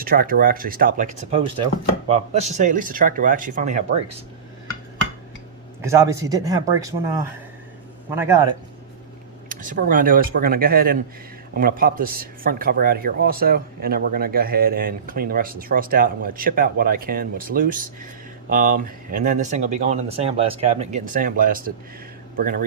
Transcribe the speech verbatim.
the tractor will actually stop like it's supposed to. Well, let's just say at least the tractor will actually finally have brakes. Because obviously it didn't have brakes when uh when I got it. So what we're gonna do is we're gonna go ahead and I'm gonna pop this front cover out of here also, and then we're gonna go ahead and clean the rest of this rust out. I'm gonna chip out what I can, what's loose, um, and then this thing will be going in the sandblast cabinet, getting sandblasted. We're gonna